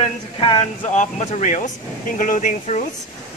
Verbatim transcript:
Different kinds of materials, including fruits,